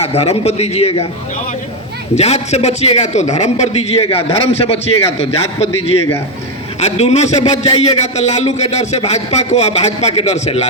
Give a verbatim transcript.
धर्म पर दीजिएगा, जात से बचिएगा तो धर्म पर दीजिएगा, धर्म से बचिएगा तो जात पर दीजिएगा, और दोनों से बच जाइएगा तो लालू के डर से भाजपा को और भाजपा के डर से लालू।